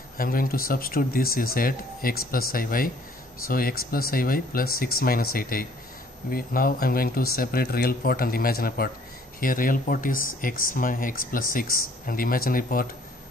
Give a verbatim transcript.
I am going to substitute this z x plus iy. So x plus iy plus six minus eight i. We, now I am going to separate real part and imaginary part. Here real part is x, my x plus six and imaginary part